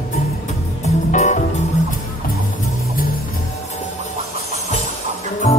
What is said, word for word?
(no speech)